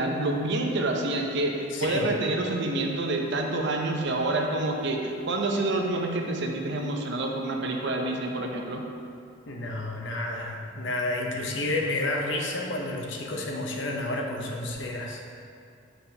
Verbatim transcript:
lo bien que lo hacían, que puedes Sí. retener los sentimientos de tantos años y ahora es como que, ¿cuándo ha sido la última vez que te sentiste emocionado por una película de Disney, por ejemplo? No, nada, nada. Inclusive me da risa cuando los chicos se emocionan ahora con sonceras.